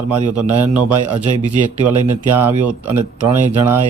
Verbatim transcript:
માર્યો તો નયનનો ભાઈ અજય બીજી એક્ટિવા લઈને ત્યાં આવ્યો અને ત્રણેય જણાએ